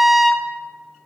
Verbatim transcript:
(no speech)